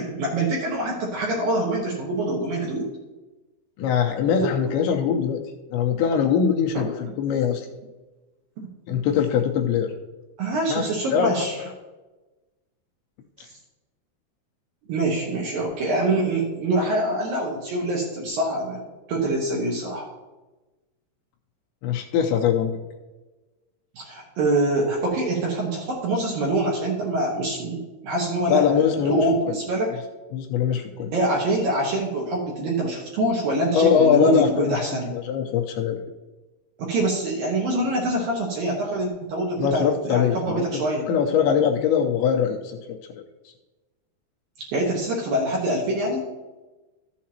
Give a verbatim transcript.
لا ما الفكره ان هو حتى حاجه تعوضها هجوميه، انت مش موجود برضه هجوميا يا دود. مع ماشي، احنا ما بنتكلمش عن هجوم دلوقتي، لو بنتكلم عن هجوم دي مش هيبقى في الهجوم مية اصلا. التوتال كتوتال بلاير ماشي بس الشوط ماشي ماشي ماشي اوكي يعني لا تشوف ليست بصراحه توتال لسه بصراحه مش تسعة زي ما عندك. أه، اوكي انت مش هتحط موسيس مالون عشان انت ما مش حاسس ان هو لا لا موسيس مالون مش بالنسبه لك، موسيس مالون مش في الكويس. ايه عشان انت عشان بحكم ان انت ما شفتوش ولا انت شايف ان هو ده احسن؟ عشان ما اتفرجتش عليه. اوكي بس يعني موسيس مالون اعتزل خمسة وتسعين اعتقد انت برضه ما اتفرجتش عليه، كبر بيتك شويه. ممكن اتفرج عليه بعد كده واغير رايي بس ما اتفرجتش عليه. يعني انت لسه تبقى لحد ألفين يعني؟